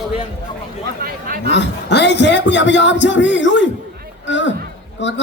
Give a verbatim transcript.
มาเฮ้ยเชฟมึงอย่าไปยอมเชื่อพี่ลุยเออ